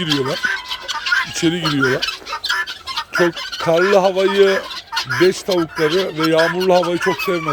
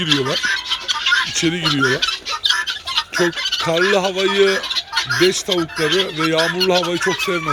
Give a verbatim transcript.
giriyorlar. İçeri giriyorlar. Çok karlı havayı, beş tavukları ve yağmurlu havayı çok sevmez.